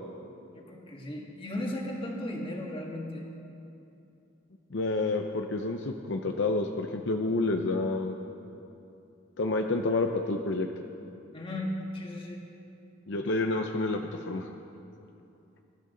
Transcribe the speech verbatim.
Yo creo que sí. ¿Y dónde sacan tanto dinero realmente? Eh, porque son subcontratados. Por ejemplo, Google les da, toma, hay tanta vara para tal proyecto. Ujú, sí, sí, sí. Y Outlier nada más pone en la plataforma.